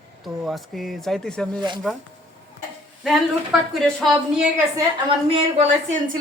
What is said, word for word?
তো আজকে যাইতেছি আমি আমরা দেখেন লুটপাট করে সব নিয়ে গেছে। আমার মেয়ের গলায় চেন ছিল